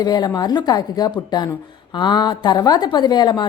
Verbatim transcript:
పదివేల మార్లు కాకిగా పుట్టాను. ఆ తర్వాత పదివేల మార్లు